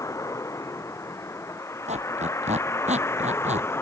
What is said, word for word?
(no speech)